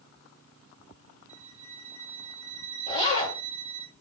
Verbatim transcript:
(no speech)